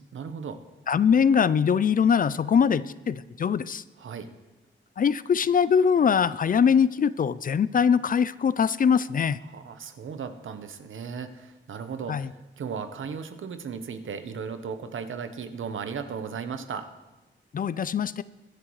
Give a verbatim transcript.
なるほど。断面が緑色ならそこまで切って大丈夫です。はい。回復しない部分は早めに切ると全体の回復を助けますね。はあ、そうだったんですね。なるほど。はい。今日は観葉植物についていろいろとお答えいただき、どうもありがとうございました。どういたしまして。